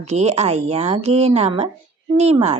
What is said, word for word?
ගේ අයියාගේ නම නිමල්.